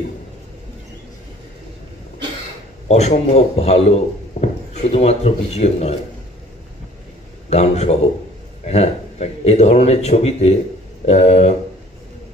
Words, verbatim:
অসম্ভব ভালো, শুধুমাত্র বিজিএম নয়, গান সহ। হ্যাঁ, এই ধরনের ছবিতে